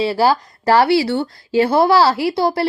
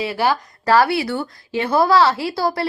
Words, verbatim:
దావీదు యెహోవా అహీతోపెలు